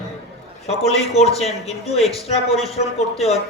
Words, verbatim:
সকলেই করছেন, কিন্তু এক্সট্রা পরিশ্রম করতে হচ্ছে।